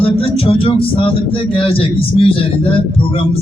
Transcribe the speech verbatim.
Sağlıklı çocuk, sağlıklı gelecek ismi üzerinde programımız